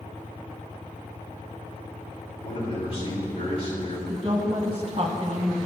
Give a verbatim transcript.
Don't let us talk anymore.